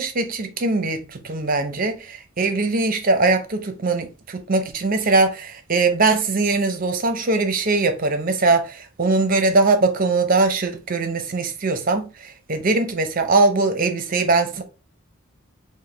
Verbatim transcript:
ve çirkin bir tutum bence. Evliliği işte ayakta tutmanı, tutmak için mesela e, ben sizin yerinizde olsam şöyle bir şey yaparım. Mesela onun böyle daha bakımlı, daha şık görünmesini istiyorsam e, derim ki mesela al bu elbiseyi ben